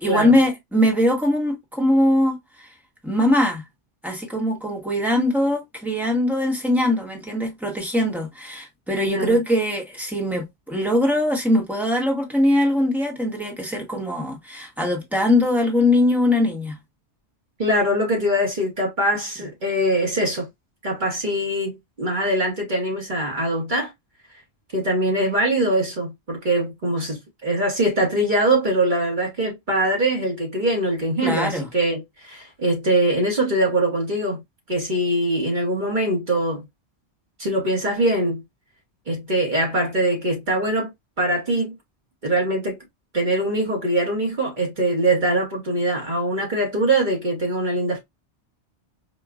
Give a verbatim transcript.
Igual claro. me, me veo como, como mamá, así como, como cuidando, criando, enseñando, ¿me entiendes? Protegiendo. Pero yo creo Mm, que si me logro, si me puedo dar la oportunidad algún día, tendría que ser como adoptando a algún niño o una niña. claro, lo que te iba a decir, capaz eh, es eso, capaz si más adelante te animes a, a adoptar, que también es válido eso, porque como se- es así, está trillado, pero la verdad es que el padre es el que cría y no el que engendra, así Claro, que este, en eso estoy de acuerdo contigo, que si en algún momento, si lo piensas bien, este, aparte de que está bueno para ti realmente tener un hijo, criar un hijo, este, les da la oportunidad a una criatura de que tenga una linda